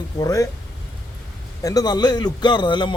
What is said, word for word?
കുറേ എൻ്റെ നല്ല ലുക്കായിരുന്നു, നല്ല